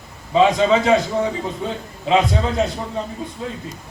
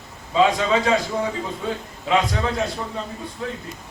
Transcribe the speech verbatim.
बाळासाहेबांच्या आशीर्वादाने बसलोय, राजसाहेबांच्या आशीर्वादाने आम्ही बसलोय इथे.